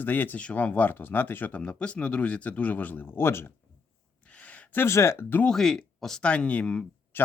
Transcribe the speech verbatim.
Здається, що вам варто знати, що там написано, друзі, це дуже важливо. Отже, це вже другий, останній